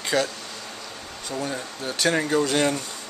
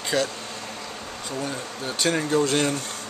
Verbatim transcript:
cut. So when it, the tenon goes in,